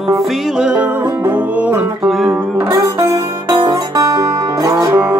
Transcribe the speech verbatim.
I'm feeling bored and blue.